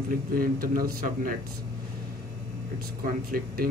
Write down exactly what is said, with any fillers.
conflict between internal subnets. It's conflicting